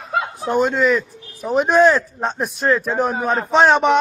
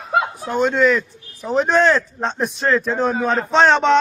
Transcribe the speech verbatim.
So we do it. So we do it. Like the street, you don't know the fireball.